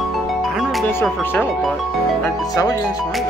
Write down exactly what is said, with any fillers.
I don't know if those are for sale, but is that what you explained?